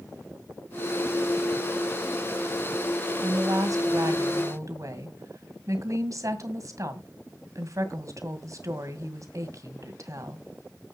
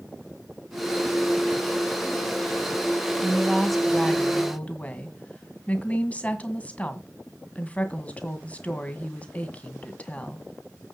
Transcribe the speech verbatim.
When the last wagon rolled away, McLean sat on the stump, and Freckles told the story he was aching to tell.